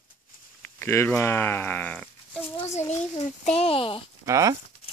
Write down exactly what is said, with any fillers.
Good one. It wasn't even fair. Huh?